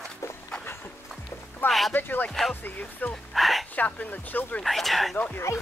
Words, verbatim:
Come on, I bet you're like Kelsey. You're still shopping the children's section, don't you?